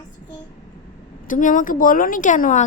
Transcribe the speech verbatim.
তুমি আমাকে বলোনি কেন